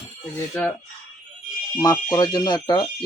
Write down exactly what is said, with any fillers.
এই যে এটা মাপ করার জন্য একটা